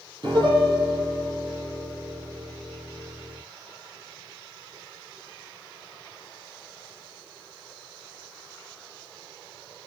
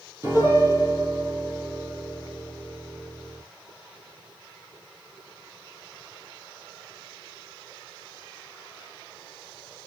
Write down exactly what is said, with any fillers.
(no speech)